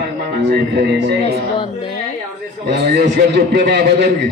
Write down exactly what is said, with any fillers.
Yes, Bonde. Ya, ya sekarang jumpa apa badan